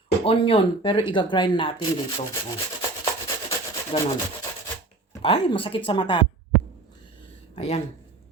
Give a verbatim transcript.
onion, pero i-grind natin dito. Oh. Ganon. Ay, masakit sa mata. Ayan.